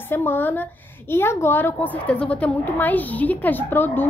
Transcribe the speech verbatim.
semana. E agora eu com certeza vou ter muito mais dicas de produto